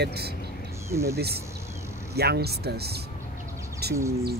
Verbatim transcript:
you know, these youngsters to